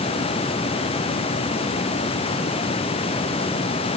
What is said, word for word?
(no speech)